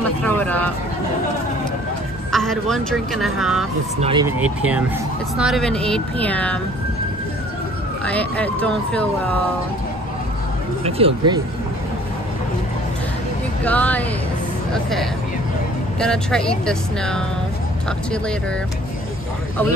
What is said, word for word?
I'm gonna throw it up. I had one drink and a half. It's not even eight P M It's not even eight P M I, I don't feel well. I feel great. You guys. Okay. Gonna try eat this now. Talk to you later. Oh, we